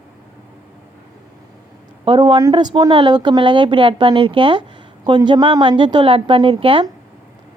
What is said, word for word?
ஒரு ஒன்றரை ஸ்பூன் அளவுக்கு மிளகாய் பொடி ஆட் பண்ணியிருக்கேன். கொஞ்சமாக மஞ்சத்தூள் ஆட் பண்ணியிருக்கேன்.